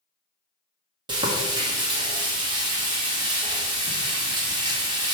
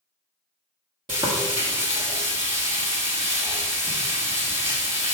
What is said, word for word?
(no speech)